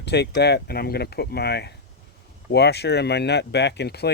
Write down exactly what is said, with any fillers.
Take that and I'm going to put my washer and my nut back in place.